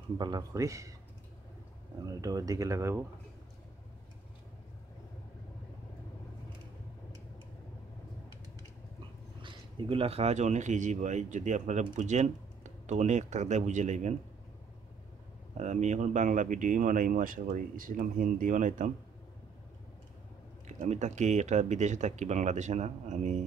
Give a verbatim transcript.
ভালো করি এটা ওইদিকে লাগাবো। এগুলা কাজ অনেক ইজি ভাই, যদি আপনারা বুঝেন তো অনেক থাকতে বুঝে লাইবেন। আর আমি এখন বাংলা ভিডিওই বানাইমো আশা করি, ইসলাম হিন্দি বানাইতাম। আমি থাকি একটা বিদেশে থাকি, বাংলাদেশে না। আমি